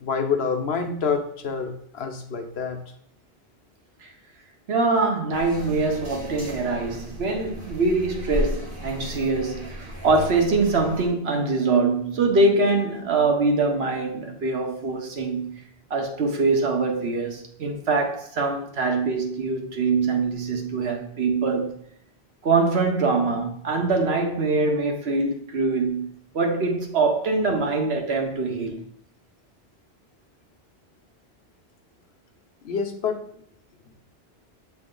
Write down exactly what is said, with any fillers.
Why would our mind torture us like that? Yeah, nine years often arise when we are stressed, anxious, or facing something unresolved. So they can uh, be the mind way of forcing us to face our fears. In fact, some therapists use dreams analysis to help people confront trauma, and the nightmare may feel cruel, but it's often the mind attempt to heal. Yes, but